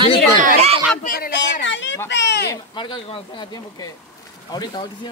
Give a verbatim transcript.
Mira, Lipe. Marca que cuando tenga tiempo que ahorita